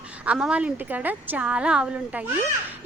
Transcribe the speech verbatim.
అమ్మ వాళ్ళ ఇంటికాడ చాలా ఆవులు ఉంటాయి.